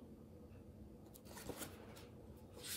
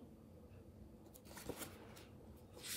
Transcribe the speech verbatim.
(no speech)